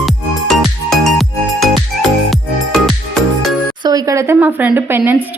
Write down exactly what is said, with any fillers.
so ఇక్కడైతే మా friend pendants